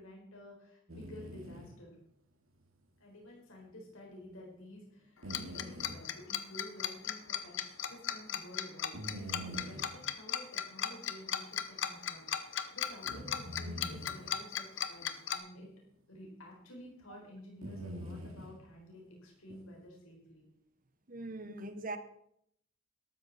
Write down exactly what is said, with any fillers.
prevent a bigger disaster. And even scientists study that these events uh, could include rising catastrophes worldwide. And that's how technology reshapes economy. The tower was built to survive such threats, and it re- actually taught engineers a lot about handling extreme weather safely. Hmm, exactly.